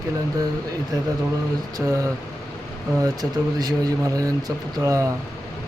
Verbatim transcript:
केल्यानंतर इथं आता थोडं च छत्रपती शिवाजी महाराजांचा पुतळा